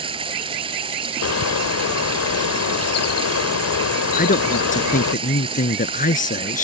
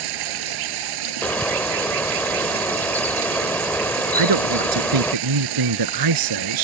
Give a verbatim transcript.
I don't want to think that anything that I say